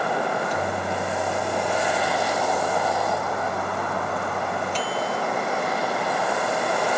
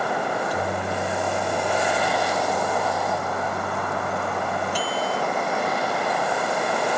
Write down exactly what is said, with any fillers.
(no speech)